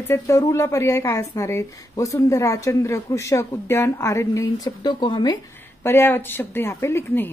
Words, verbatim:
तरुला पर्याय काय असणार आहे? वसुंधरा, चंद्र, कृषक, उद्यान, आरण्य, इन शब्दों को हमें पर्यायवाची शब्द यहाँ पे लिखने हैं।